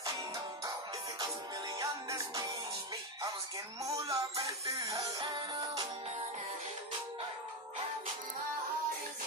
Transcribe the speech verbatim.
If it goes a million, that's me. I was getting moolah, baby.